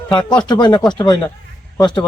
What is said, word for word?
থাক, কষ্ট পাই না, কষ্ট পাই না, কষ্ট